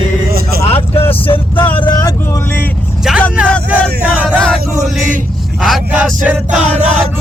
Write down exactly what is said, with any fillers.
আকাশের তারাগুলি জান্নাতের তারাগুলি, আকাশের তারা